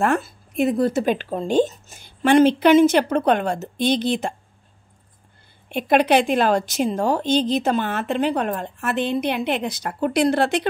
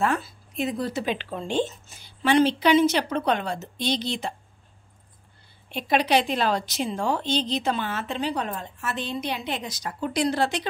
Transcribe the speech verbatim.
ఇది గుర్తుపెట్టుకోండి. మనం ఇక్కడి నుంచి ఎప్పుడు కొలవద్దు. ఈ గీత ఎక్కడికైతే ఇలా వచ్చిందో ఈ గీత మాత్రమే కొలవాలి. అదేంటి అంటే ఎగస్ట్రా కుట్టిన తర్వాత ఇక్కడ